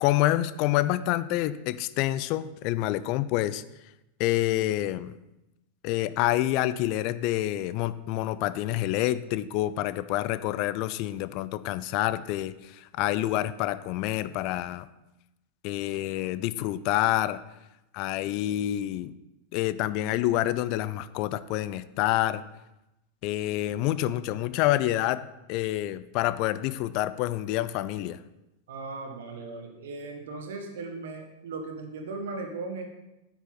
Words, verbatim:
Como es, como es bastante extenso el malecón, pues eh, eh, hay alquileres de mon- monopatines eléctricos para que puedas recorrerlo sin de pronto cansarte. Hay lugares para comer, para eh, disfrutar. Hay, eh, también hay lugares donde las mascotas pueden estar. Eh, mucho, mucho, mucha variedad eh, para poder disfrutar pues un día en familia. Ah, vale, vale. Eh, entonces, el me, lo que me entiendo del malecón es